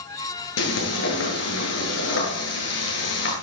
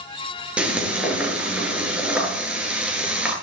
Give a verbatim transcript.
(no speech)